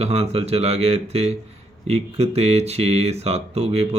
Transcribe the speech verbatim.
ਕਹਾਂਸਲ ਚਲਾ ਗਿਆ ਇੱਥੇ। ਇੱਕ ਅਤੇ ਛੇ ਸੱਤ ਹੋ ਗਏ